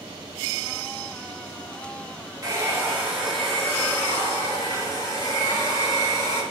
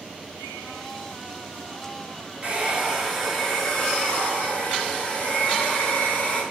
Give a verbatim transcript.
(no speech)